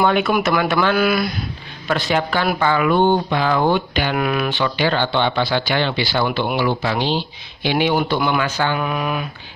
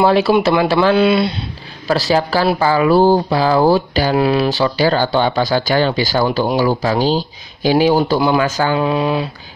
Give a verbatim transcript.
Assalamualaikum teman-teman, persiapkan palu, baut, dan solder atau apa saja yang bisa untuk ngelubangi. Ini untuk memasang